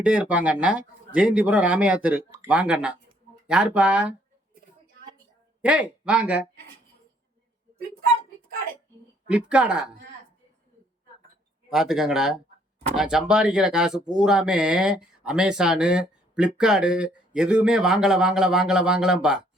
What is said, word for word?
இருப்பாங்க அண்ணா. ஜெயந்திபுரம் ராமையா தெரு வாங்க அண்ணா. யாருப்பா? ஏய் வாங்க. பிளிப்கார்டா? பாத்துக்கங்கடா, நான் சம்பாதிக்கிற காசு பூராமே அமேசானு பிளிப்கார்டு எதுவுமே வாங்கல வாங்கல வாங்கல வாங்கலம்பா.